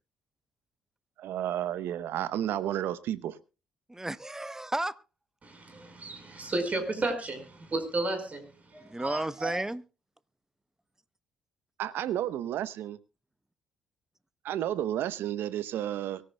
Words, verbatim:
Uh, yeah, I, I'm not one of those people. Switch your perception. What's the lesson? You know what I'm saying? I, I know the lesson. I know the lesson that it's uh